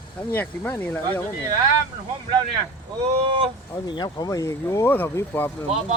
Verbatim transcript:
ทำแยกสิมานี่แหละเรื่องนี้แล้วมันห่มแล้วเนี่ยโอ้เอาอย่างเงี้ยเขามาอีกอยู่ถ้าพี่ปอบ